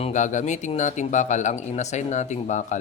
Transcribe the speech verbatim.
Ang gagamitin nating bakal, ang inassign nating bakal